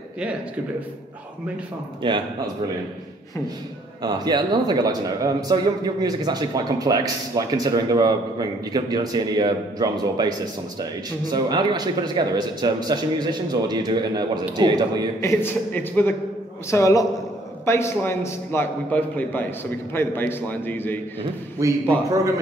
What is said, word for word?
Yeah, it's a good bit of homemade fun. Yeah, that was brilliant. Ah, yeah, another thing I'd like to know. Um, so your, your music is actually quite complex, like considering there are, I mean, you, can, you don't see any uh, drums or bassists on the stage. Mm-hmm. So how do you actually put it together? Is it um, session musicians, or do you do it in uh, what is it, D A W? It's it's with a so a lot bass lines. Like we both play bass, so we can play the bass lines easy. Mm-hmm. We, we program.